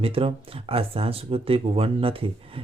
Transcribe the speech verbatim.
મિત્રો, આ સાંસ્કૃતિક વન નથી,